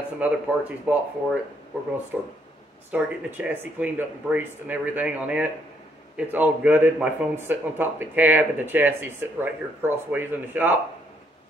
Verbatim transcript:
some other parts he's bought for it. We're going to start start getting the chassis cleaned up and braced and everything on it. It's all gutted. My phone's sitting on top of the cab and the chassis is sitting right here crossways in the shop.